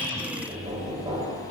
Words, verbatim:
(no speech)